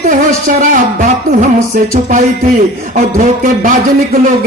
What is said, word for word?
है शराब बात हमसे छुपाई थी और धोखेबाज निकलोगे।